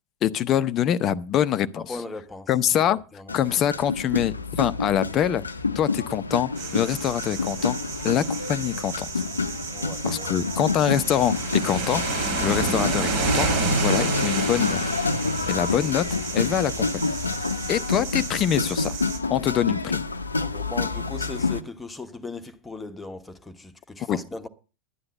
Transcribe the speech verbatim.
et tu dois lui donner la bonne La bonne réponse. Comme réponse, ça, exactement. comme ça, quand tu mets fin à l'appel, toi, tu es content, le restaurateur est content, la compagnie est contente. Ouais, Parce ouais, que quand un restaurant est content, le restaurateur est content, voilà, il te met une bonne note. Et la bonne note, elle va à la compagnie. Et toi, tu es primé sur ça. On te donne une prime. donc bon, du coup, c'est c'est quelque chose de bénéfique pour les deux, en fait, que tu, que tu Oui. fasses bien